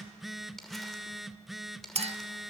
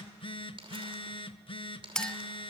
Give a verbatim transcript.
(no speech)